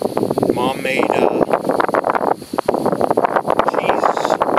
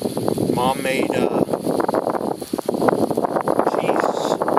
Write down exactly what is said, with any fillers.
Mom made uh, cheese